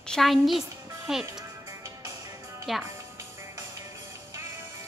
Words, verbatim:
Chinese head. Yeah.